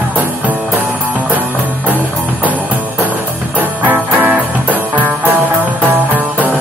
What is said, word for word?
(no speech)